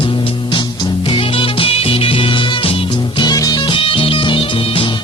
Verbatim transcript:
(no speech)